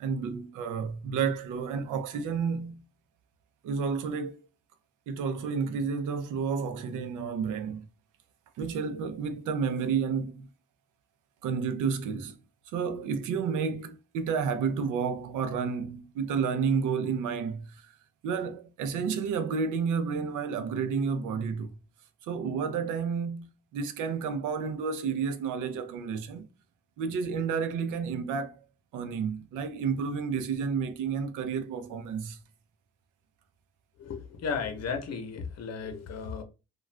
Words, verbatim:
and bl- uh, blood flow, and oxygen is also like it also increases the flow of oxygen in our brain, which help with the memory and cognitive skills. So if you make it a habit to walk or run with a learning goal in mind, you are essentially upgrading your brain while upgrading your body too. So over the time, this can compound into a serious knowledge accumulation, which is indirectly can impact earning, like improving decision making and career performance. Yeah, exactly. Like uh,